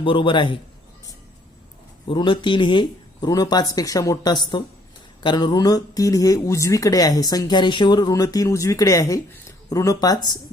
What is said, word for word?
बरोबर आहे. ऋण तीन हे ऋण पाच पेक्षा मोठं असतं, कारण ऋण तीन हे उजवीकडे आहे, संख्या रेषेवर ऋण तीन उजवीकडे आहे, ऋण पाच